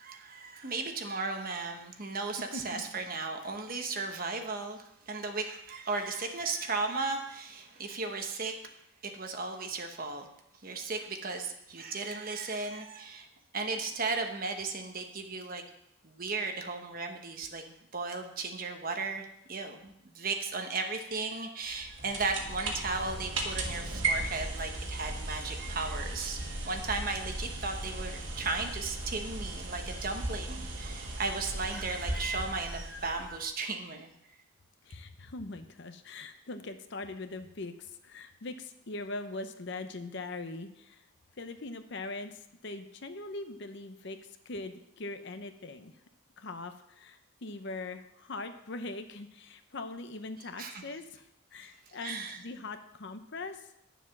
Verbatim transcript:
Maybe tomorrow, ma'am. No success for now, only survival. And the wick or the sickness trauma, if you were sick, it was always your fault. You're sick because you didn't listen. And instead of medicine, they give you like weird home remedies like boiled ginger water, ew, Vicks on everything, and that one towel they put on your forehead like it had magic powers. One time I legit thought they were trying to steam me like a dumpling. I was lying there like a shawmai in a bamboo streamer. Oh my gosh, don't get started with the Vicks. Vicks era was legendary. Filipino parents, they genuinely believe Vicks could cure anything. Cough, fever, heartbreak, probably even taxes. And the hot compress?